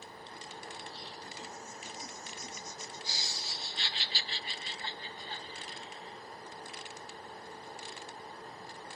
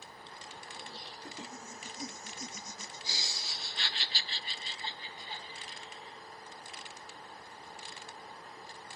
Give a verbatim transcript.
(no speech)